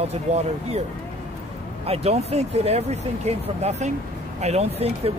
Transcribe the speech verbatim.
Salted water here. I don't think that everything came from nothing. I don't think that